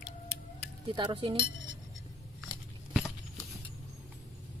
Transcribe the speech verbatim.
Ditaruh sini.